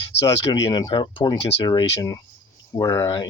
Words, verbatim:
So that's going to be an important consideration where uh,